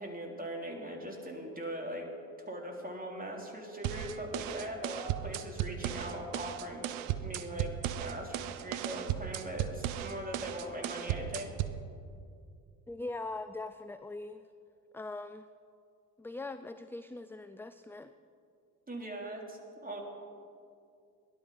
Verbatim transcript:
I knew learning, I just didn't do it like toward a formal master's degree or something. I had a lot of places reaching out, offering me like master's degrees all the time, but it's more that they want my money, I think. Yeah, definitely. Um, but yeah, education is an investment. Yeah, it's all